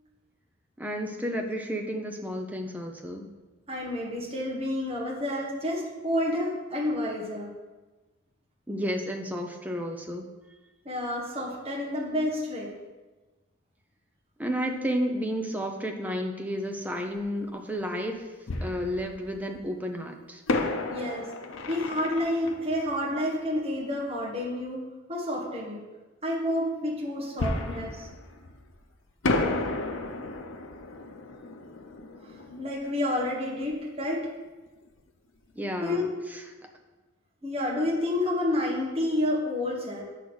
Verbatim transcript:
and still appreciating the small things also. And maybe still being ourselves, just older and wiser. Yes, and softer also. Yeah, softer in the best way. And I think being soft at ninety is a sign of a life uh, lived with an open heart. Yes, a hard life, a hard life can either harden you or soften you. I hope we choose softness. Like we already did, right? Do Yeah. you, yeah, do you think our ninety year old self